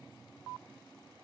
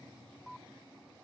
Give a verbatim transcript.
(no speech)